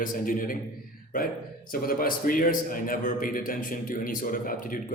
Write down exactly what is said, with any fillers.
engineering, right? So for the past three years, I never paid attention to any sort of aptitude